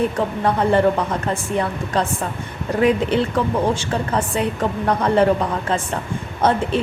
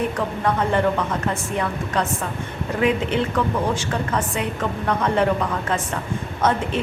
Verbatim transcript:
Ikam nahalaro bahakasi antukasa. Red ilkom oshkar kase ikam nahalaro bahakasa. Ad